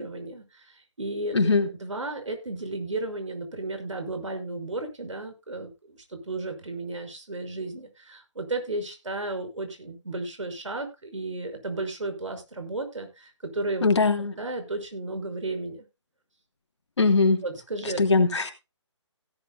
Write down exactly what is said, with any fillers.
делегирование. И Мгм. два- это делегирование, например, да, глобальной уборки, да, к что ты уже применяешь в своей жизни. Вот это, я считаю, очень большой шаг, и это большой пласт работы, который Да. высвобождает очень много времени. Мгм. Вот скажи Постоянно.